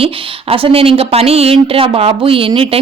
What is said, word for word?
అసలు నేను ఇంకా పని ఏంట్రా బాబు ఎనీ టైం